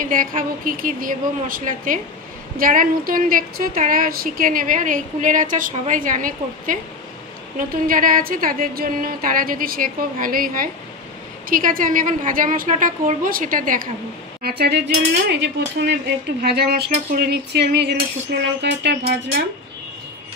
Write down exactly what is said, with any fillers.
देखाबो की की देबो मशलाते। যারা নতুন দেখছো তারা শিখে নেবে। আর এই কুলের আচার সবাই জানে করতে, নতুন যারা আছে তাদের জন্য তারা যদি শেখো ভালোই হয়। ঠিক আছে, আমি এখন ভাজা মশলাটা করব, সেটা দেখাবো। আচারের জন্য এই যে প্রথমে একটু ভাজা মশলা করে নিচ্ছি আমি। এই জন্য শুকনো লঙ্কাটা ভাজলাম,